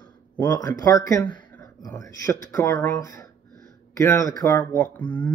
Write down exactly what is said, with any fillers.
Well, I'm parking, uh, shut the car off, get out of the car, walk